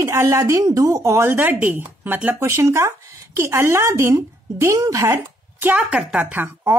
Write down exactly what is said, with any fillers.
Aladdin do all the day, मतलब question का कि अलादीन दिन भर क्या करता था।